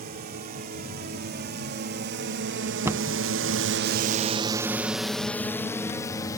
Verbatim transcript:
(no speech)